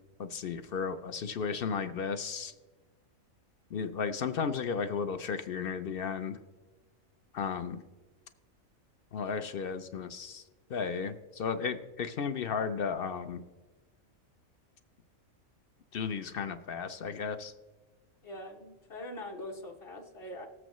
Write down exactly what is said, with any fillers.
let's see, for a situation like this, you, like sometimes they get like a little trickier near the end. Um, well, actually, I was gonna say, so it, it can be hard to um, do these kind of fast, I guess. Yeah, try to not go so fast. I,